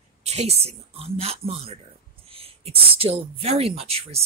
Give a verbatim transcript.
casing on that monitor, it's still very much resistant.